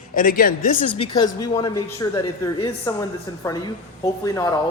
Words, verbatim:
And again, this is because we want to make sure that if there is someone that's in front of you, hopefully not all